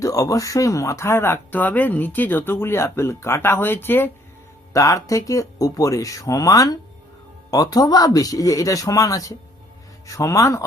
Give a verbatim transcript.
তো অবশ্যই মাথায় রাখতে হবে নিচে যতগুলি আপেল কাটা হয়েছে তার থেকে উপরে সমান অথবা বেশি, যে এটা সমান আছে, সমান